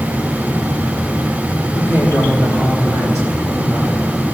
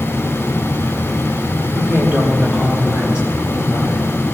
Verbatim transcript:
Okay, don't